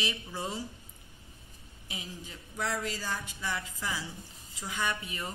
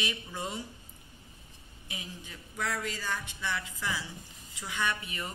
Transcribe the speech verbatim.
room and very large, large fan to help you